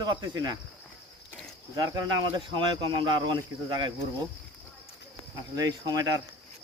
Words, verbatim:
পারতেছি না, যার কারণে আমাদের সময় কম, আমরা আরও অনেক কিছু জায়গায় ঘুরবো। আসলে এই সময়টার